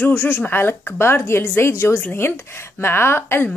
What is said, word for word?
جوج جوج معالق كبار ديال زيت جوز الهند مع الماء.